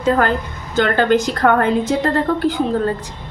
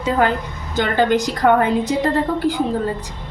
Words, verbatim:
খেতে হয়, জলটা বেশি খাওয়া হয়। নিচেরটা দেখো কি সুন্দর লাগছে।